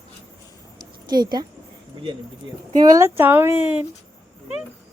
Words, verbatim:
কি এটা? বিরিয়ানি। বিরিয়ানি। তুমি বললে চাউমিন।